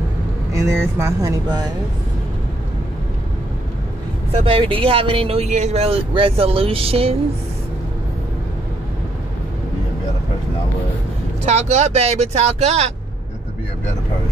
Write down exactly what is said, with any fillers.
And there's my honey buns. So, baby, do you have any New Year's re resolutions? Be a better person I was. Talk up, baby. Talk up. Just to be a better person.